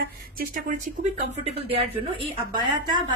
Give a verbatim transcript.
চেষ্টা করেছি খুবই কমফোর্টেবল দেওয়ার জন্য। এই আবায়াটা